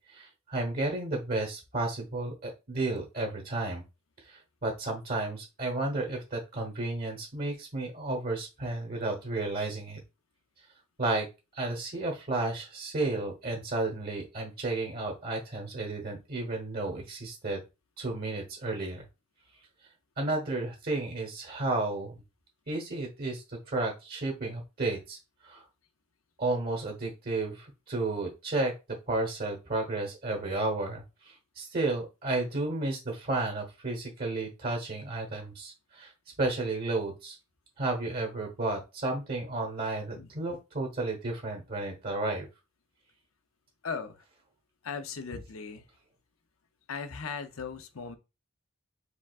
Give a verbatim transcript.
I'm getting the best possible uh, deal every time, but sometimes I wonder if that convenience makes me overspend without realizing it. Like, I'll see a flash sale and suddenly I'm checking out items I didn't even know existed two minutes earlier. Another thing is how easy it is to track shipping updates, almost addictive to check the parcel progress every hour. Still, I do miss the fun of physically touching items, especially clothes. Have you ever bought something online that looked totally different when it arrived? Oh, absolutely. I've had those moments